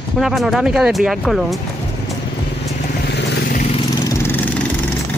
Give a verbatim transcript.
Una panoramica del Vía Colón.